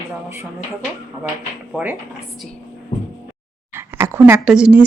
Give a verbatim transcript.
তোমরা আমার সঙ্গে থাকো, আবার পরে আসছি। এখন একটা জিনিস